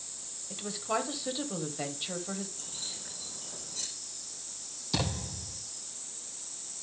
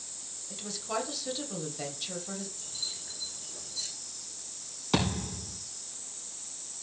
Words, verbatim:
It was quite a suitable adventure for his